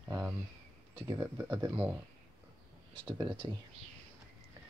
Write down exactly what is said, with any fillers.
um, to give it a bit more stability.